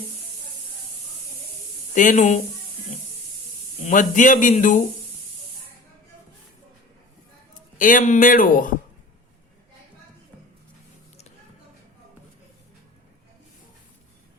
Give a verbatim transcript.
તેનું મધ્ય બિંદુ એમ મેળવો.